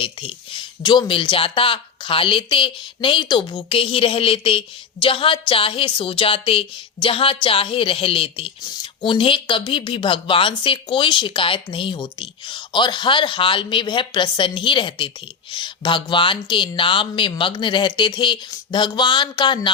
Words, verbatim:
थे। जो मिल जाता खा लेते, नहीं तो भूखे ही रह लेते। जहाँ चाहे सो जाते, जहाँ चाहे रह लेते। उन्हें कभी भी भगवान से कोई शिकायत नहीं होती और हर हाल में वह प्रसन्न ही रहते थे। भगवान के नाम में मग्न रहते थे। भगवान का नाम